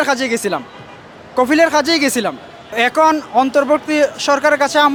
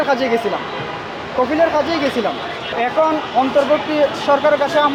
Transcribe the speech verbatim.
কাজে গেছিলাম, কফিলের কাজেই গেছিলাম। এখন অন্তর্বর্তী সরকারের কাছে